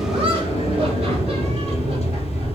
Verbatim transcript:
(no speech)